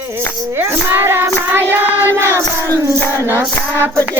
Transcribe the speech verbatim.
મારા માયાના બંધન કાપજે